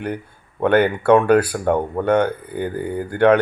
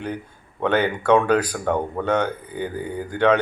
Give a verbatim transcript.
പല എൻകൗണ്ടേഴ്സ് ഉണ്ടാവും, പല എതിരാളി